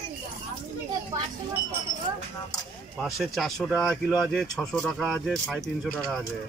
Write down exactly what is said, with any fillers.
পাশে চারশো টাকা কিলো আছে, ছশো টাকা আছে, সাড়ে তিনশো টাকা আছে।